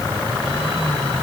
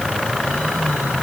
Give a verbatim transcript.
(no speech)